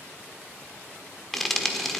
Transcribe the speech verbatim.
(no speech)